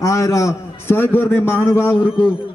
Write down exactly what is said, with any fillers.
आएर सहयोग गर्ने महानुभावहरूको